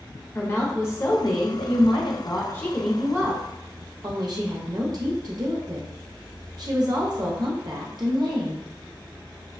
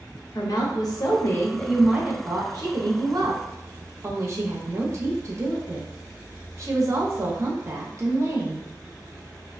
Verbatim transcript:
Her mouth was so big that you might have thought she could eat you up, only she had no teeth to do it with. She was also hump backed and lame.